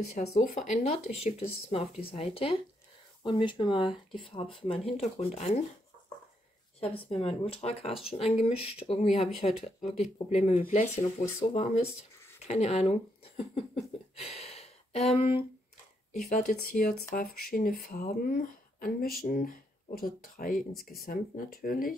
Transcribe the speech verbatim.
Ist ja so verändert. Ich schiebe das jetzt mal auf die Seite und mische mir mal die Farbe für meinen Hintergrund an. Ich habe jetzt mir meinen Ultracast schon angemischt. Irgendwie habe ich halt wirklich Probleme mit Bläschen, obwohl es so warm ist. Keine Ahnung. ähm, ich werde jetzt hier zwei verschiedene Farben anmischen. Oder drei insgesamt natürlich.